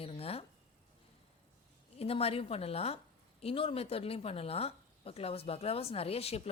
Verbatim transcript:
இருங்க. இந்த மாதிரியும் பண்ணலாம், இன்னொரு மெத்தட்லேயும் பண்ணலாம். பக்லாவாஸ் பக்லாவாஸ் நிறைய ஷேப்பில்